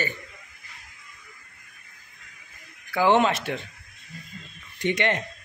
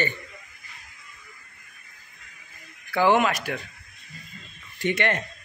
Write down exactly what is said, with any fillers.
कहो मास्टर। ठीक है।